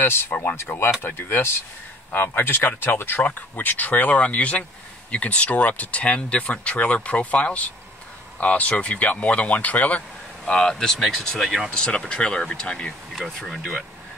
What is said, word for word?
this. If I wanted to go left, I do this. Um, I've just got to tell the truck which trailer I'm using. You can store up to ten different trailer profiles. Uh, so if you've got more than one trailer, uh, this makes it so that you don't have to set up a trailer every time you, you go through and do it.